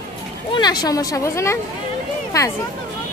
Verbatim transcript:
ওনার সমস্যা বোঝো না ফাজিল।